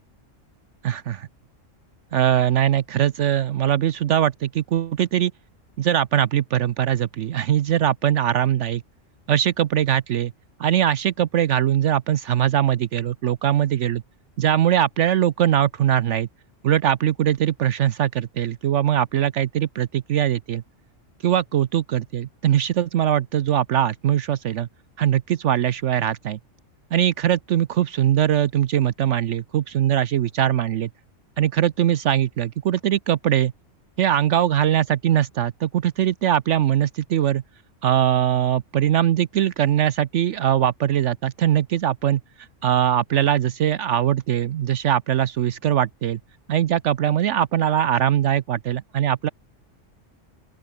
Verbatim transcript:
अ, नाही, नाही. खरंच अ, मला बी सुद्धा वाटतं, की कुठेतरी जर आपण आपली परंपरा जपली आणि जर आपण आरामदायक असे कपडे घातले आणि असे कपडे घालून जर आपण समाजामध्ये गेलो, लोकांमध्ये गेलो, ज्यामुळे आपल्याला लोकं नाव ठेवणार नाहीत. उलट आपली कुठेतरी प्रशंसा करतील किंवा मग आपल्याला काहीतरी प्रतिक्रिया देतील किंवा कौतुक करतील. तर निश्चितच मला वाटतं जो आपला आत्मविश्वास आहे ना, हा नक्कीच वाढल्याशिवाय राहत नाही. आणि खरंच तुम्ही खूप सुंदर अ, तुमचे मतं मांडली, खूप सुंदर असे विचार मांडलेत. आणि खरंच तुम्ही सांगितलं, की कुठेतरी कपडे हे अंगावर घालण्यासाठी नसतात, तर कुठेतरी ते आपल्या मनस्थितीवर अ, परिणाम देखील करण्यासाठी अ, वापरले जातात. तर नक्कीच आपण अ, आपल्याला जसे आवडते, जसे आपल्याला सोयीस्कर वाटतील आणि ज्या कपड्यामध्ये आपल्याला आरामदायक वाटेल आणि आपला